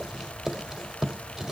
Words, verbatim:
(no speech)